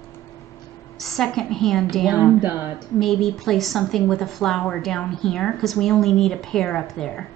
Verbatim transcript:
second hand down. One dot. Maybe place something with a flower down here, because we only need a pair up there.